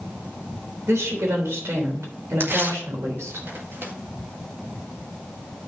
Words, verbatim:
This she could understand, in a fashion at least.